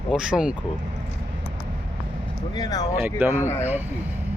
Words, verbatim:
অসংখ্য একদম